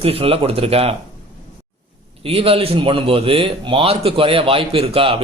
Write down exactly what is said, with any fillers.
டிஸ்கிரிப்ஷன்ல கொடுத்திருக்கேன். ஈவாலுவேஷன் பண்ணும்போது மார்க் குறைய வாய்ப்பு இருக்கா